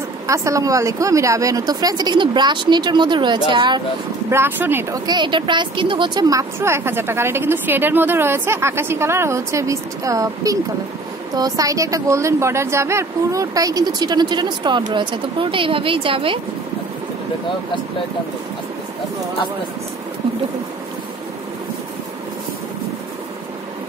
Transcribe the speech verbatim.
আসসালামু আলাইকুম, আমি রাবেয়া নূর। তো ফ্রেন্ডস, এটা কিন্তু ব্রাশ নেটের মধ্যে রয়েছে আর ব্রাশও নেট। ওকে, এটার প্রাইস কিন্তু হচ্ছে মাত্র এক হাজার টাকা। আর এটা কিন্তু শেডের মধ্যে রয়েছে, আকাশি কালার হচ্ছে পিঙ্ক কালার। তো সাইডে একটা গোল্ডেন বর্ডার যাবে আর পুরোটাই কিন্তু ছিটানো ছিটানো স্টোন রয়েছে। তো পুরোটা এইভাবেই যাবে।